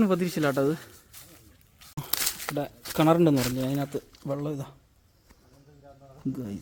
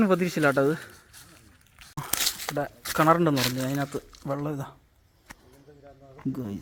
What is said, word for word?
പ്രതീക്ഷിച്ചില്ല കേട്ടോ. അത് ഇവിടെ കിണറുണ്ടെന്ന് പറഞ്ഞു, അതിനകത്ത് വെള്ളം ഇതാ.